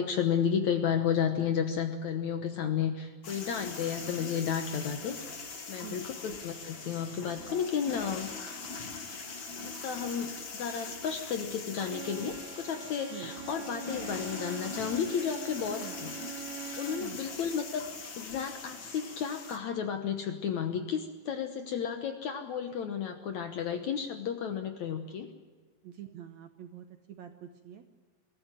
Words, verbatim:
एक शर्मिंदगी कई बार हो जाती है जब सहकर्मियों के सामने कोई डाँट दे या फिर मुझे डाँट लगा दे। मैं बिल्कुल खुद समझ सकती हूँ आपकी बात को, लेकिन अ, इसका हम ज़रा स्पष्ट तरीके से जानने के लिए कुछ आपसे और बातें इस बारे में जानना चाहूँगी कि जो आपके बॉस हैं, उन्होंने बिल्कुल मतलब एग्ज़ैक्ट आपसे क्या कहा जब आपने छुट्टी माँगी? किस तरह से चिल्ला के क्या बोल के उन्होंने आपको डाँट लगाई? किन शब्दों का उन्होंने प्रयोग किया? जी हाँ, आपने बहुत अच्छी बात पूछी है।